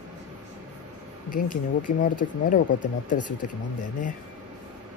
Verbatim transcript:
元気に動き回る時もあれば、こうやってまったりする時もあるんだよね。